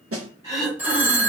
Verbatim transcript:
(no speech)